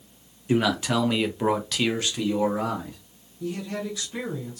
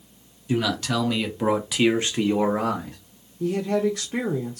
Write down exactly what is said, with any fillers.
Do not tell me it brought tears to your eyes. He had had experience